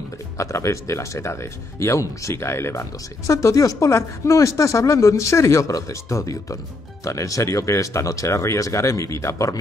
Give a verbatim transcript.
hombre a través de las edades y aún siga elevándose. ¡Santo Dios, Polar! ¿No estás hablando en serio?, protestó Newton. Tan en serio que esta noche arriesgaré mi vida por mi